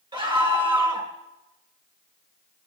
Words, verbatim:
(no speech)